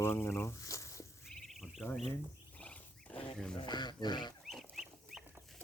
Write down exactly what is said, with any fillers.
Bawang ano, pagkain. Ayan na.